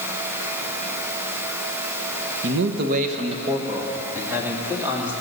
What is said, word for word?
He moved away from the corporal, and having put on his